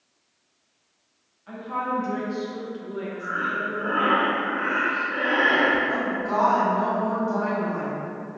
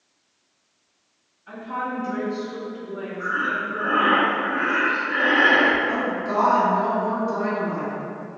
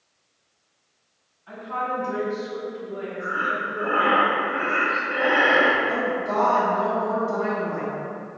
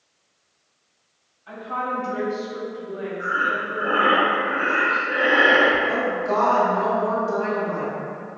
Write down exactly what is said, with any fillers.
I caught him during Swift Blitz and it was brutal. Oh god, no, more Dynamite.